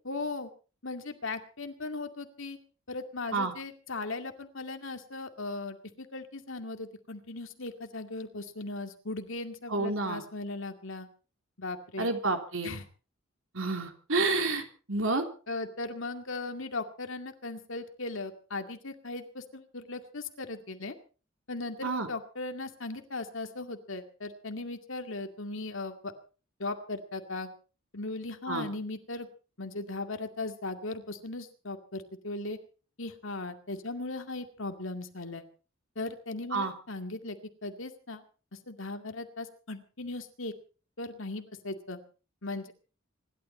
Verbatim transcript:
हो. म्हणजे back pain पण होत होती. परत माझं हां. जे चालायला पण मला ना असं अ, डिफिकल्टी जाणवत होती. कंटिन्युअसली एका जागेवर बसूनच. गुडघेंचा हो मला ना. त्रास व्हायला लागला. बापरे! अरे बापरे! मग? अ, तर मग अ, मी डॉक्टरांना कन्सल्ट केलं. आधीचे काही दिवस तर मी दुर्लक्षच करत गेले. पण नंतर मी हां. डॉक्टरांना सांगितलं असं-असं होतंय. तर त्यांनी विचारलं, "तुम्ही अ, व जॉब करता का?" तर मी बोलली, "हां." हां. आणि मी तर म्हणजे दहा बारा तास जागेवर बसूनच जॉब करते. ते बोलले, की "हां, त्याच्यामुळे हा एक प्रॉब्लेम झालाय." तर त्यांनी मला हां. सांगितलं, की कधीच ना असं दहा बारा तास कंटिन्युअसली एक जागेवर नाही बसायचं. म्हणजे